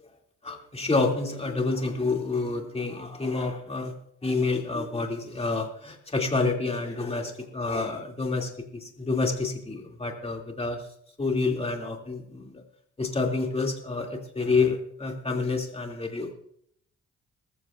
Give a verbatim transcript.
She often uh, doubles into uh, the theme of uh, female uh, bodies, uh, sexuality, and domestic uh, domestic domesticity, but uh, with a surreal and often disturbing twist. Uh, it's very uh, feminist and very